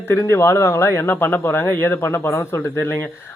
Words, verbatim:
திருந்தி வாழ்வாங்களா, என்ன பண்ண போகிறாங்க, ஏது பண்ண போகிறாங்கன்னு சொல்லிட்டு தெரியலைங்க.